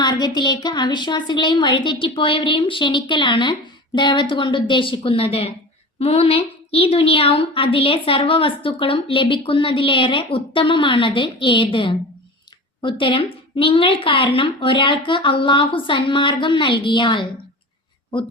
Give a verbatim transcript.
മാർഗത്തിലേക്ക് അവിശ്വാസികളെയും വഴിതെറ്റിപ്പോയവരെയും ക്ഷണിക്കലാണ് ദഅവത്ത് കൊണ്ട് ഉദ്ദേശിക്കുന്നത്. മൂന്ന്, ഈ ദുനിയാവും അതിലെ സർവ്വ വസ്തുക്കളും ലഭിക്കുന്നതിലേറെ ഉത്തമമാണത് ഏത്? ഉത്തരം, നിങ്ങൾ കാരണം ഒരാൾക്ക് അള്ളാഹു സന്മാർഗം നൽകിയാൽ.